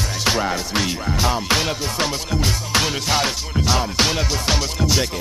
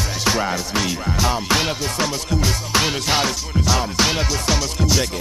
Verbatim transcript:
Describe as me. I'm one of the summer's coolest, winter's hottest. I'm one of the summer's coolest,